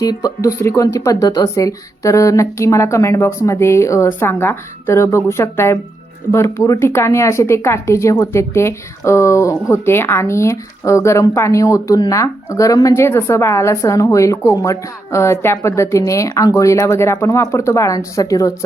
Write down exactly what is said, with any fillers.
ती प दुसरी कोणती पद्धत असेल तर नक्की मला कमेंट बॉक्समध्ये सांगा. तर बघू शकताय भरपूर ठिकाणी असे ते काटे जे होते ते होते आणि गरम पाणी ओतून ना, गरम म्हणजे जसं बाळाला सहन होईल कोमट त्या पद्धतीने आंघोळीला वगैरे आपण वापरतो बाळांच्यासाठी रोजचं.